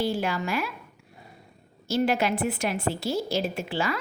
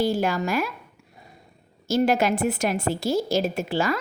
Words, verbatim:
இல்லாமல் இந்த கன்சிஸ்டன்சிக்கு எடுத்துக்கலாம்.